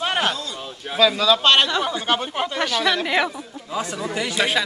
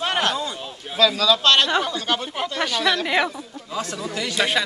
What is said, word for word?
Parar. Vai, não dá parar de cortar, não acabou de cortar ainda. Chanel. Nossa, não tem jeito.